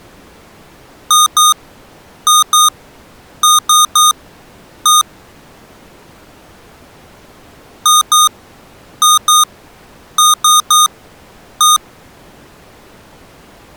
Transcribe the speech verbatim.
(no speech)